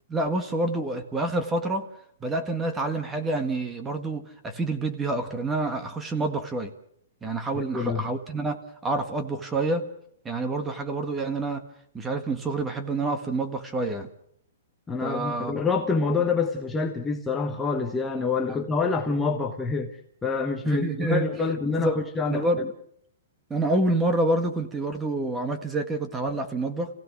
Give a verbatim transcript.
لا بص برضو، واخر فتره بدات ان انا اتعلم حاجه يعني برضو افيد البيت بيها اكتر، ان انا اخش المطبخ شويه. يعني احاول حلو ده. حاولت ان انا اعرف اطبخ شويه. يعني برضو حاجه برضو، يعني انا مش عارف، من صغري بحب ان انا اقف في المطبخ شويه يعني. ف انا جربت الموضوع ده بس فشلت فيه الصراحه خالص، يعني هو اللي كنت هولع في المطبخ فيه. فمش مش متخيل خالص ان انا بالظبط. اخش انا يعني في. برضو انا اول مره برضو كنت برضو عملت زي كده، كنت هولع في المطبخ.